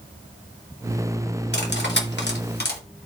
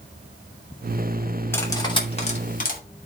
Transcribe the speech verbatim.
(no speech)